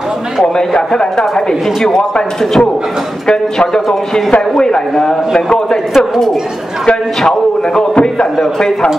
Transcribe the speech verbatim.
我们亚特兰大台北经济文化办事处跟侨教中心在未来呢，能够在政务跟侨务能够推展的非常。